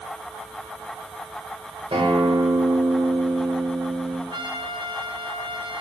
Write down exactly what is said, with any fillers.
(no speech)